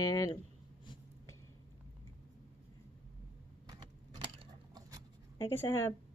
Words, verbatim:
And I guess I have